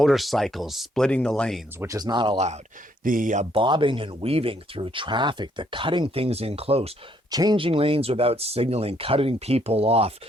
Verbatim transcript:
motorcycles splitting the lanes, which is not allowed, the uh, bobbing and weaving through traffic, the cutting things in close, changing lanes without signaling, cutting people off,